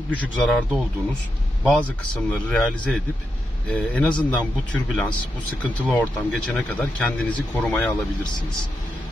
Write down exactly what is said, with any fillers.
Düşük zararda olduğunuz bazı kısımları realize edip e, en azından bu türbülans, bu sıkıntılı ortam geçene kadar kendinizi korumaya alabilirsiniz.